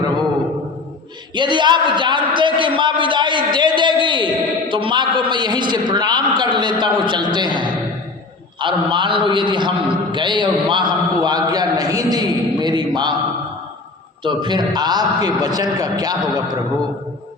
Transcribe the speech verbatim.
प्रभु यदि आप जानते कि माँ विदाई दे देगी तो माँ को मैं यहीं से प्रणाम कर लेता हूँ, चलते हैं। और मान लो यदि हम गए और माँ हमको आज्ञा नहीं दी मेरी माँ, तो फिर आपके वचन का क्या होगा प्रभु?